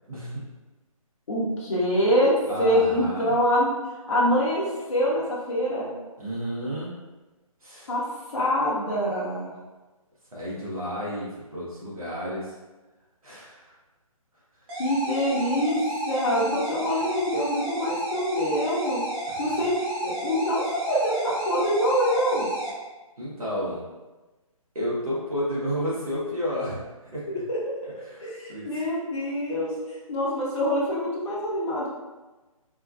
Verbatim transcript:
O quê? Você Aham. então a amanheceu nessa feira? Uhum. Passada. Saí de lá e fui pra outros lugares. Que delícia! Então seu nome rendeu muito mais que o meu. Não sei, e então você deve estar podre igual eu. Então, eu tô podre igual você ou pior. Por isso. Meu Deus! Nossa, mas seu rolê foi muito mais animado.